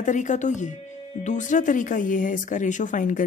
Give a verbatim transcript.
तरीका तो ये, दूसरा तरीका ये है इसका रेशो फाइंड करने